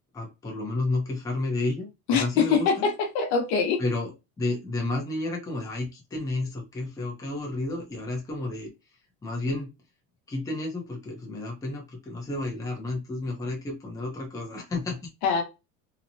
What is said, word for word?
a por lo menos no quejarme de ella. O sea, sí me gusta, Okey. pero de de más niña era como de: "Ay, quiten eso, qué feo, qué aburrido", y ahora es como de, más bien, quiten eso porque, pues, me da pena porque no sé bailar, ¿no? Entonces mejor hay que poner otra cosa. Ah.